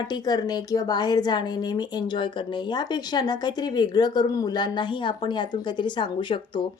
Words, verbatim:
party करणे किंवा बाहेर जाणे, नेहमी एन्जॉय करणे यापेक्षा ना काहीतरी वेगळं करून मुलांनाही आपण यातून काहीतरी सांगू शकतो